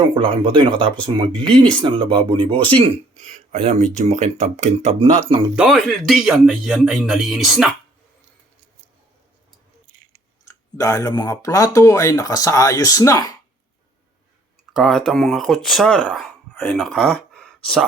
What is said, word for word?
Ko laking bato yung nakatapos maglinis ng lababo ni Bossing. Ayan, medyo makintab-kintab na at nang dahil diyan ay yan ay nalinis na. Dahil ang mga plato ay nakasaayos na. Kahit ang mga kutsara ay nakasaayos